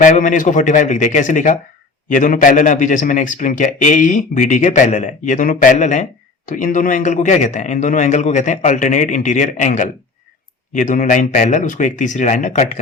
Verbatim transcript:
भाई वो मैंने इसको पैंतालीस लिख दिया। कैसे लिखा, ये दोनों पैरेलल है, अभी जैसे मैंने एक्सप्लेन किया ए ई बी डी के पैरेलल है, ये दोनों पैरेलल हैं, तो इन दोनों एंगल को क्या कहते हैं, इन दोनों एंगल को कहते हैं अल्टरनेट इंटीरियर एंगल। ये दोनों लाइन पैरेलल, उसको एक तीसरी लाइन में कट कर